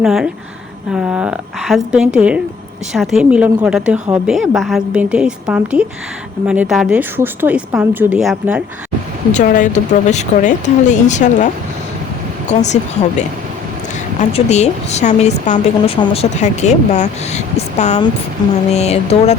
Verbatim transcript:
আপনার হাজব্যান্ডের সাথে মিলন ঘটাতে হবে বা হাজব্যান্ডের স্পামটি মানে তাদের সুস্থ স্পাম যদি আপনার জরায়ুতে প্রবেশ করে তাহলে ইনশাল্লাহ কনসিভ হবে। আর যদি স্বামীর স্পাম্পে কোনো সমস্যা থাকে বা স্পাম মানে দৌড়া